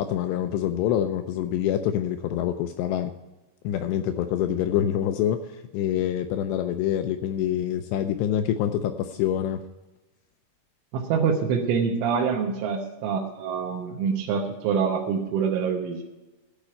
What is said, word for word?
ma avevano preso il volo, avevano preso il biglietto che mi ricordavo costava veramente qualcosa di vergognoso e per andare a vederli, quindi sai, dipende anche quanto ti appassiona. Ma sai forse perché in Italia non c'è stata, non c'è tuttora la cultura dell'Eurovision?